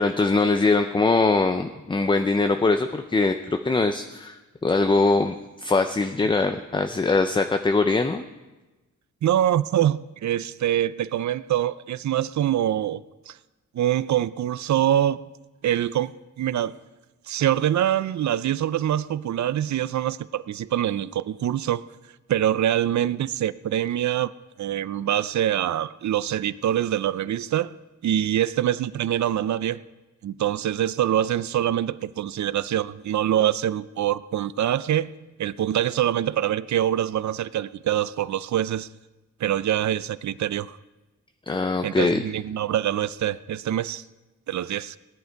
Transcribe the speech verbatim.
Pero entonces no les dieron como un buen dinero por eso, porque creo que no es algo fácil llegar a, ese- a esa categoría, ¿no? No, este, te comento, es más como un concurso, el, con- mira, se ordenan las diez obras más populares y ellas son las que participan en el concurso, pero realmente se premia en base a los editores de la revista y este mes no premiaron a nadie. Entonces esto lo hacen solamente por consideración, no lo hacen por puntaje. El puntaje es solamente para ver qué obras van a ser calificadas por los jueces, pero ya es a criterio. Ah, ok. Entonces ninguna obra ganó este, este mes de los diez.